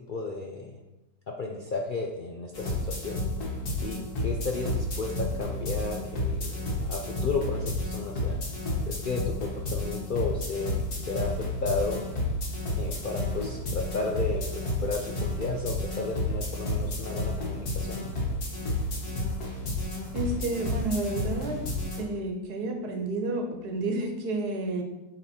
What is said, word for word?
tipo de aprendizaje en esta situación y qué estarías dispuesta a cambiar a futuro por esa persona. O sea, ¿crees que tu comportamiento se será afectado eh, para pues tratar de recuperar tu confianza o tratar de tener por lo menos una buena comunicación? Este, bueno, la verdad, eh, que haya aprendido, aprendí de que